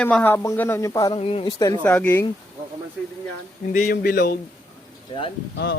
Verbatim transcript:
Mahabang gano'n yung parang yung style oh. saging. Oh, kamansi din yan. Hindi yung bilog. Yan? Oo.